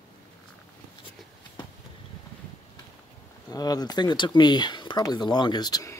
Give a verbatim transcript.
Uh, the thing that took me probably the longest